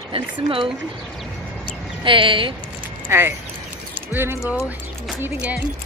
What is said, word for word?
And Simone. Hey. Alright. We're gonna go eat again.